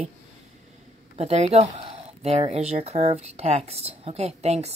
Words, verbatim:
But there you go. There is your curved text. Okay, thanks.